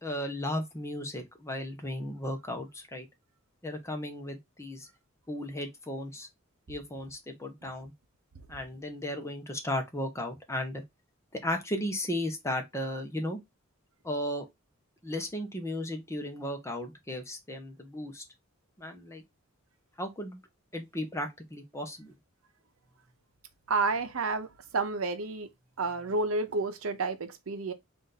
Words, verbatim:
uh, love music while doing workouts, right? They're coming with these cool headphones, earphones they put down, and then they're going to start workout. And they actually says that uh, you know, uh, listening to music during workout gives them the boost. Man, like, how could it be practically possible? I have some very uh, roller coaster type experience.